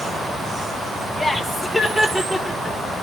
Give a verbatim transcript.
Yes!